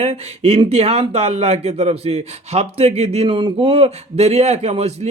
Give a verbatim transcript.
इम्तिहान था अल्लाह की तरफ से। हफ्ते के दिन उनको दरिया का मछली